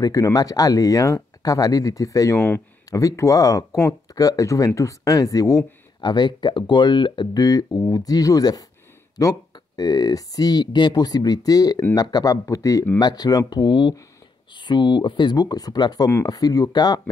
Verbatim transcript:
avec un match alléant, Cavalier était fait une victoire contre Juventus un zéro avec goal de Woody Joseph. Donc, euh, si il y a une possibilité, nous sommes capables de porter match là pour sur Facebook, sur plateforme Filioka.